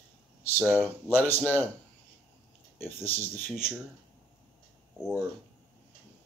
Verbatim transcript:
So let us know if this is the future or